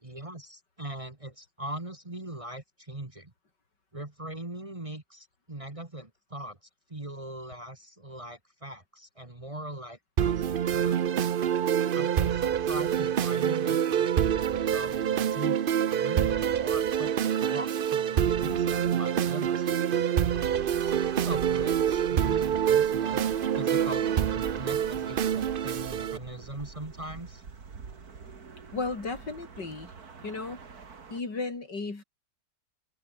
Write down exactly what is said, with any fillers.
Yes, and it's honestly life-changing. Reframing makes negative thoughts feel less like facts and more like possibilities. I also try combining it with um, deep breathing or a quick walk to reset my nervous system. It's a mix between physical movement and a coping mechanism sometimes. Well, definitely. You know, even a